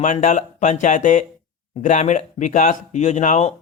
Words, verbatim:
मंडल पंचायतें ग्रामीण विकास योजनाओं